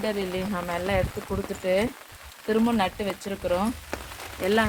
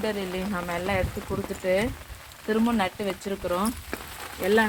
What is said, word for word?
இல்லைங்க நம்ம எல்லாம் எடுத்து கொடுத்துட்டு திரும்ப நட்டு வச்சுருக்குறோம். எல்லாம்